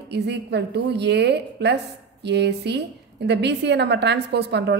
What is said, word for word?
is equal to A plus A C. இந்த B C யை நம்ம transpose பண்றோம்